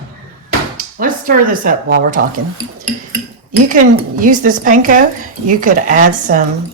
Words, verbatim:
Let's stir this up while we're talking. You can use this panko. You could add some